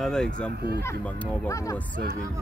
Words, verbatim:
Another example would be Mangoba, who was serving